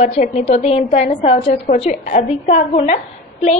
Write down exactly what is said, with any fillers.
చట్నీతో దీంతో అయినా సర్వ్ చేసుకోవచ్చు. అది కాకుండా ప్లెయిన్